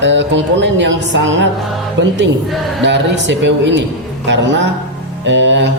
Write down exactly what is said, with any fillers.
eh, komponen yang sangat penting dari C P U ini, karena eh,